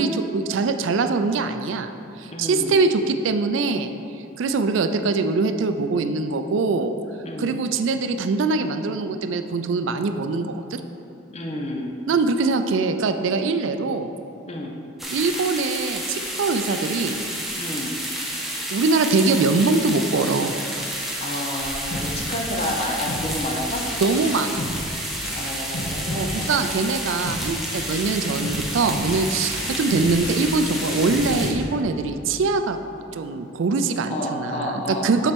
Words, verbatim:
잘, 잘나서 그런 게 아니야. 시스템이 좋기 때문에 그래서 우리가 여태까지 의료 혜택을 보고 있는 거고 그리고 지네들이 단단하게 만들어 놓은 것 때문에 돈을 많이 버는 거거든? 음. 난 그렇게 생각해. 그러니까 내가 일례로 음. 일본의 치과 의사들이 음. 우리나라 대기업 연봉도 못 벌어. 아, 치과 의사가 너무 많아서? 너무 많아. 어, 그러니까 걔네가 몇 년 전부터 좀 됐는데 일본 정부 원래 일본 애들이 치아가 좀 고르지가 않잖아. 그러니까 그것